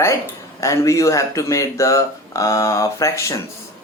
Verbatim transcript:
right? And we you have to make the uh, fractions.